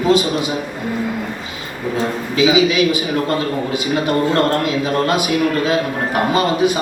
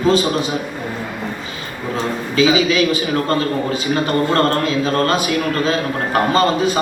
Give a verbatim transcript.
இப்போ சொல்கிறேன் சார், ஒரு டெய்லி இதே யோசனையில் உட்காந்துருக்கோம். ஒரு சின்ன தவறு கூட வராமல் எந்த அளவுலாம் செய்யணுன்றதை நம்ம அம்மா வந்து